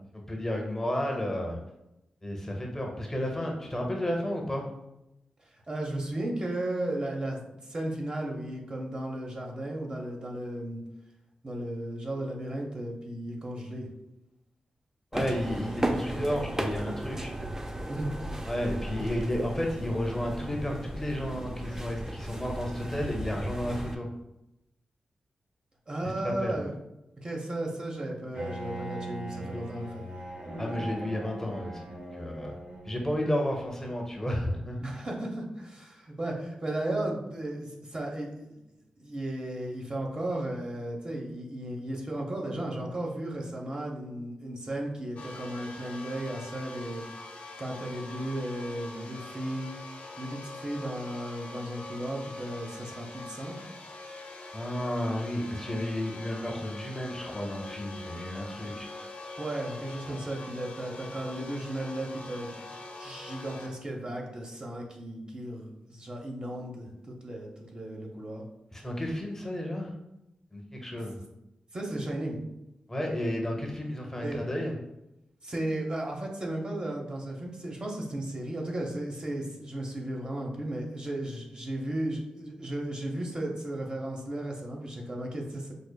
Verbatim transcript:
Si on peut dire une morale, euh, et ça fait peur. Parce qu'à la fin, tu te rappelles de la fin ou pas? Euh, je me souviens que la, la scène finale, où il est comme dans le jardin ou dans le, dans le, dans le genre de labyrinthe, euh, puis il est congelé. Ouais, il, il était poursuivi dehors, je crois, il y a un truc. Ouais, et puis il est- en fait, il rejoint tous les, per- toutes les gens qui sont, restés- qui sont morts dans cet hôtel et il les rejoint dans la photo. Je sais pas si tu te rappelles. Ah, ok, ça, ça j'avais pas, j'avais pas catché, ça fait longtemps en fait. Ah, mais je l'ai vu il y a vingt ans aussi, donc euh, j'ai pas envie de le revoir forcément, tu vois. Ouais, mais d'ailleurs, euh, ça, il, il est- il fait encore, euh, tu sais, il, il- il inspire encore des gens. J'ai encore vu récemment une, une scène qui était comme un clin d'œil à ça, les- quand t'as les deux, euh, les deux filles, les deux petites filles dans, dans un couloir, puis que ça se remplit de sang. Ah oui, parce qu'il y avait eu un meurtre de jumelles, je crois, dans le film. Il y avait eu un truc. Ouais, quelque chose comme ça. Puis là, t'as, t'as comme les deux jumelles là, puis t'as une gigantesque vague de sang qui, qui genre, inonde tout le, tout le, le couloir. C'est dans quel film ça déjà? Ça me dit quelque chose. Ça, c'est Shining. Ouais, et dans quel film ils ont fait un clin Et d'œil? c'est, bah, en fait, c'est même pas dans, dans un film. c'est- Je pense que c'est une série. En tout cas, c'est, c'est- je me suis vu vraiment plus, mais j'ai j'ai- j'ai vu, je- j'ai vu cette, cette référence-là récemment, puis j'étais comme, ok, tu sais, c'est-